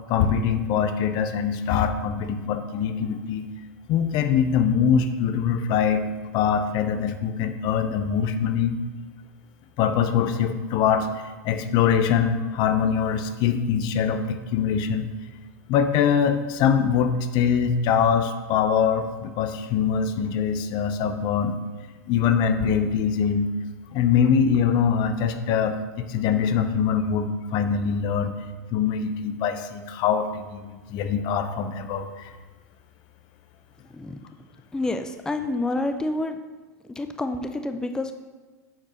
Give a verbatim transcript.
competing for status and start competing for creativity. Who can make the most beautiful flight path rather than who can earn the most money? Purpose would shift towards exploration, harmony, or skill instead of accumulation. But uh, some would still charge power because humans' nature is uh, stubborn, even when gravity is in. And maybe you know, uh, just uh, it's a generation of human would finally learn humility by seeing how tiny we really are from above. Yes, and morality would get complicated because